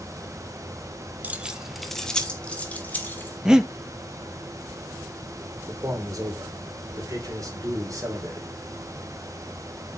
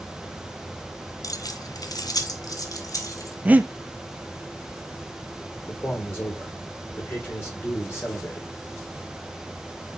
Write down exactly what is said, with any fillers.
The ball was over. The patrons duly celebrated.